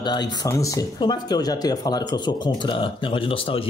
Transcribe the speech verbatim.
da infância. Por mais que eu já tenha falado que eu sou contra negócio de nostalgia,